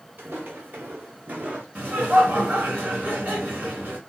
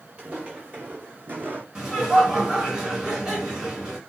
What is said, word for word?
(no speech)